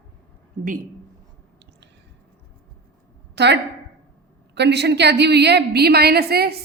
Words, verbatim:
B. Third condition क्या दी हुई है, बी माइनस ए